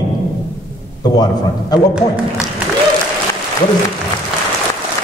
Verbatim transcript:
the waterfront. At what point? What is it?